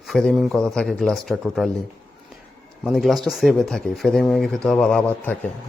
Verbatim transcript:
Framing করা থাকে গ্লাসটা টোটালি, মানে গ্লাসটা সেভে থাকে, ফ্রেমিংয়ের ভিতরে আবার রাবার থাকে।